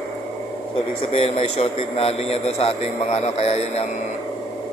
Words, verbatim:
So ibig sabihin may shorted na linya doon sa ating mga ano, kaya yan yung